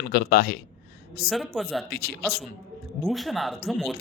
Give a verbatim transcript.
करत आहे. सर्प जातीची असून भूषणार्थ मोती